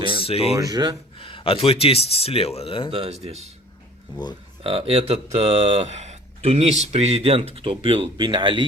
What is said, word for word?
сын тоже. А твой тесть слева, да? Да, здесь. Вот. Этот э, Тунис президент, кто был, Бен Али.